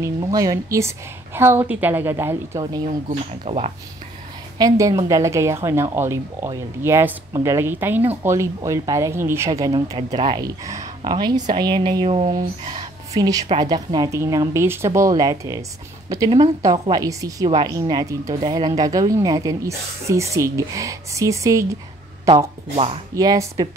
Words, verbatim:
mo ngayon is healthy talaga dahil ikaw na yung gumagawa. And then, maglalagay ako ng olive oil. Yes, maglalagay tayo ng olive oil para hindi siya ganun ka-dry. Okay, so ayan na yung finished product natin ng vegetable lettuce. Ito namang tokwa is hihiwain natin to dahil ang gagawin natin is sisig. Sisig tokwa. Yes,